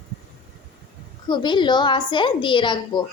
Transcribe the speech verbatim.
খুবই লো আঁচে দিয়ে রাখবো।